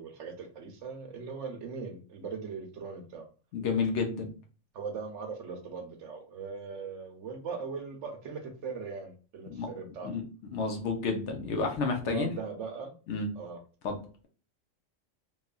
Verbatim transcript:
والحاجات الحديثة اللي هو الإيميل، البريد الإلكتروني بتاعه. جميل جدا. هو ده معرف الارتباط بتاعه. آه، والب... والب... كلمة السر، يعني كلمة م- السر بتاعته. م- مظبوط جدا. يبقى احنا محتاجين. ببدأ بقى. مم. اه اتفضل.